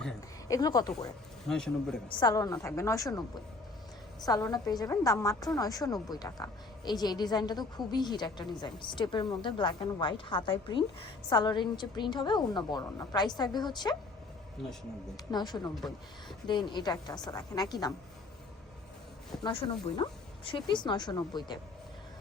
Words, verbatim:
এগুলো কত করে? নয়শো নব্বই টাকা। সালোয়ার না থাকবে নয়শো নব্বই। সালোয়ারটা পেয়ে যাবেন দাম মাত্র নয়শো নব্বই টাকা। এই যে এই ডিজাইনটা তো খুবই হিট একটা ডিজাইন, স্টেপের মধ্যে ব্ল্যাক অ্যান্ড হোয়াইট, হাতায় প্রিন্ট, সালোয়ারের নিচে প্রিন্ট হবে, ওড়না বড় না। প্রাইস থাকবে হচ্ছে নয়শো নব্বই। দেন এটা একটা আছে দেখেন একই দাম নয়শো নব্বই না, থ্রি পিস নয়শো নব্বইতে।